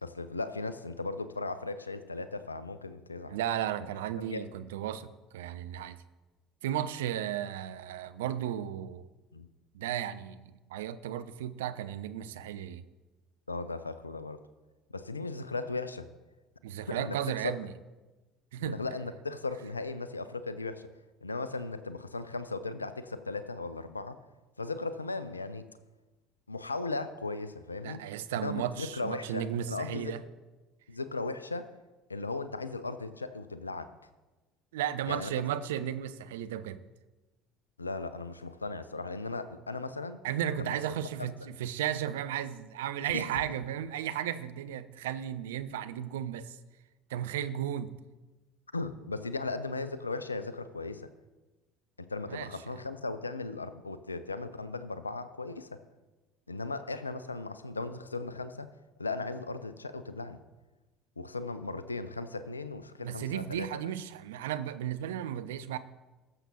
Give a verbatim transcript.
اصل لا، في ناس انت برضو بتتفرج على فريق شايف ثلاثه فممكن تزعل. لا لا، انا كان عندي كنت واثق يعني ان عادي. في ماتش آه، برضو ده يعني عيطت برضو فيه بتاع، كان النجم الساحلي. اه ده فاكره ده برضه، بس دي مش ذكريات وحشه. يعني ذكريات انك قذرة يا تخسر، ابني. انك لا انك تخسر في نهائي مثلا افريقيا دي وحشه، انما مثلا انك تبقى خسران خمسه وترجع تكسب ثلاثه ولا اربعه فذكرى تمام يعني، محاوله كويسه لا فاهمني. يا اسطى، انما مش ماتش ذكرى ماتش وحشه، النجم انا قصدي الساحلي ذك... ده. ذكرى وحشه اللي هو انت عايز الارض تشق وتبلعك. لا، ده ماتش فاهم. ماتش النجم الساحلي ده بجد. لا لا انا مش مقتنع الصراحه، لان انا انا مثلا يا ابني انا كنت عايز اخش في في الشاشه، فاهم؟ عايز اعمل اي حاجه، فاهم؟ اي حاجه في الدنيا تخلي ان ينفع نجيب جون بس. انت متخيل جون؟ بس دي على قد ما هي ذكرى وحشه هي ذكرى كويسه. انت لما تبقى ماشي. خسران خمسه وتعمل الأر- وتعمل كامباك باربعه كويسه. انما احنا مثلا مع سان داونز خسرنا خمسه، لا انا عايز الارض تتشق وتبلعني، وخسرنا مرتين خمسه اتنين ومش كده بس دي خمسه. فضيحه، دي مش انا ب... بالنسبه لي انا ما بتضايقش بقى.